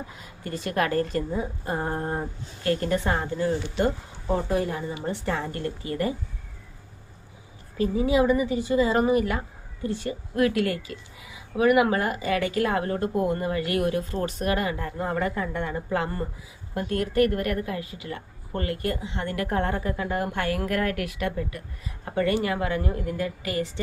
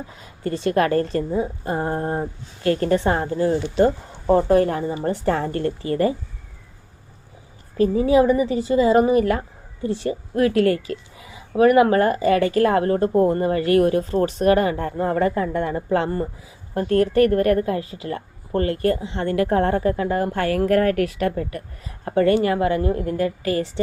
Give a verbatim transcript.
തിരിച്ച് കടയിൽ ചെന്ന് കേക്കിൻ്റെ സാധനം എടുത്തു. ഓട്ടോയിലാണ് നമ്മൾ സ്റ്റാൻഡിലെത്തിയത്. പിന്നെ ഇനി അവിടെ നിന്ന് തിരിച്ച് വേറൊന്നുമില്ല, തിരിച്ച് വീട്ടിലേക്ക്. അപ്പോൾ നമ്മൾ ഇടയ്ക്ക് ലാബിലോട്ട് പോകുന്ന വഴി ഒരു ഫ്രൂട്ട്സ് കട കണ്ടായിരുന്നു. അവിടെ കണ്ടതാണ് പ്ലം. അപ്പം തീർത്തും ഇതുവരെ അത് കഴിച്ചിട്ടില്ല. പുള്ളിക്ക് അതിൻ്റെ കളറൊക്കെ കണ്ടാൽ ഭയങ്കരമായിട്ട് ഇഷ്ടപ്പെട്ട്. അപ്പോഴേ ഞാൻ പറഞ്ഞു ഇതിൻ്റെ ടേസ്റ്റ്